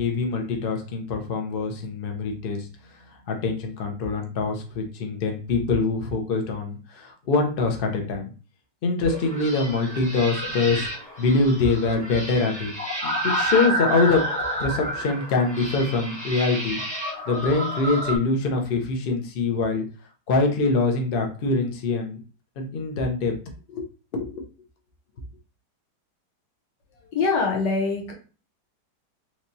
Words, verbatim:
Heavy multitasking perform worse in memory tests, attention control, and task switching than people who focused on one task at a time. Interestingly, the multitaskers believe they were better at it, which shows how the perception can differ from reality. The brain creates an illusion of efficiency while quietly losing the accuracy and and in the depth. Yeah, like